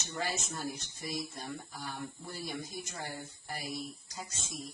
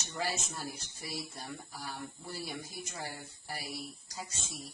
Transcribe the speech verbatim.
to raise money to feed them. Um, William, he drove a taxi